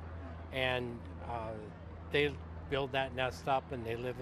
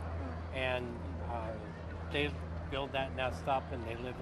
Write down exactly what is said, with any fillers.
and uh, they build that nest up and they live